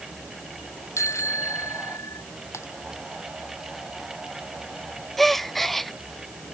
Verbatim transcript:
(no speech)